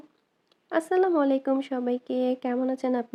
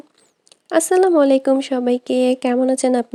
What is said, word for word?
আসসালামু আলাইকুম সবাইকে। কেমন আছেন আপনি?